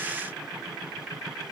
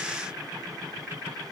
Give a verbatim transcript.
(no speech)